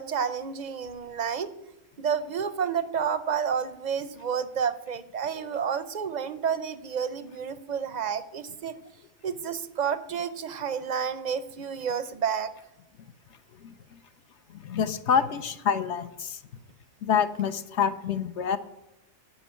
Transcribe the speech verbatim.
challenging in line. The view from the top are always worth the effect. I also went on a really beautiful hike. It's a it's a Scottish Highland a few years back. The Scottish Highlands. That must have been breathtaking.